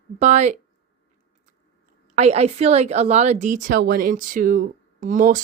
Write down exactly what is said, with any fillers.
but I, I feel like a lot of detail went into most